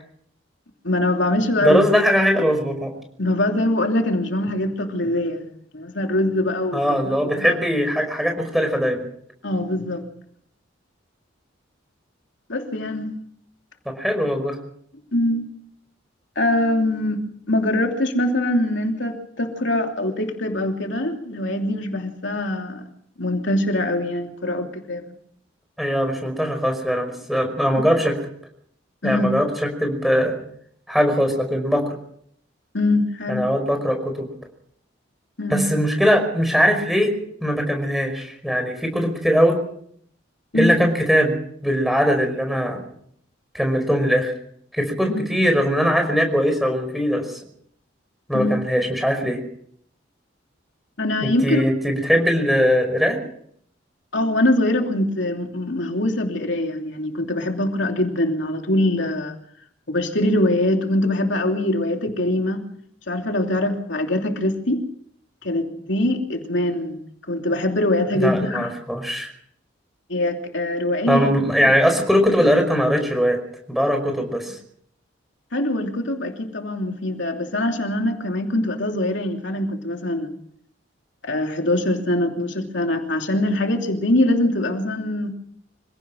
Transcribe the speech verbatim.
ما انا ما بعملش بقى ده الرز ده حاجة حلوة اظبطها. ما بقى زي ما بقول لك انا مش بعمل حاجات تقليديه، يعني مثلا رز بقى اه اللي هو وطماطم. بتحبي ح- حاجات مختلفة دايما. اه بالظبط. بس يعني. طب حلو والله. مم. أم، ما جربتش مثلا ان انت تقرأ او تكتب او كده؟ الهوايات دي مش بحسها منتشرة اوي، يعني قراءة وكتابة. هي مش منتشرة خالص فعلا، بس انا ما جربتش اكتب. يعني ما مم. جربتش اكتب آه، حاجة خالص، لكن بقرا. مم. يعني حلو. اوقات بقرا كتب. بس مم. المشكلة مش عارف ليه ما بكملهاش، يعني في كتب كتير قوي، الا كام مم. كتاب بالعدد اللي انا كملتهم للاخر. كان في كتب كتير رغم ان انا عارف ان هي كويسة ومفيدة، بس ما مم. بكملهاش مش عارف ليه. انا انت يمكن. انت بتحبي ال- القراءة؟ اه وانا صغيرة كنت م- مهووسة بالقراية، يعني كنت بحب أقرأ جدا على طول، آه، وبشتري روايات، وكنت بحب قوي روايات الجريمة. مش عارفة لو تعرف أجاثا كريستي، كانت دي إدمان، كنت بحب رواياتها لا ما جدا. اعرفهاش. هي ك- آه، روائية. أم- يعني اصلا كل الكتب اللي قريتها ما قريتش روايات، بقرا كتب بس. حلو، الكتب أكيد طبعا مفيدة، بس أنا عشان أنا كمان كنت وقتها صغيرة، يعني فعلا كنت مثلا آه، حداشر سنة اتناشر سنة، فعشان الحاجة تشدني لازم تبقى مثلا